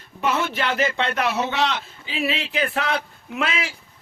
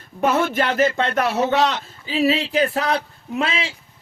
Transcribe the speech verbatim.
बहुत ज्यादा पैदा होगा। इन्हीं के साथ मैं